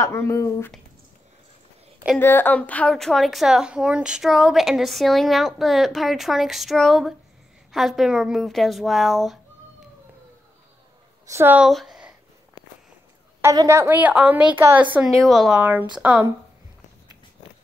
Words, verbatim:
got removed. And the um, Pyrotronics uh, horn strobe and the ceiling mount, the Pyrotronics strobe, has been removed as well. So, evidently, I'll make uh, some new alarms. Um.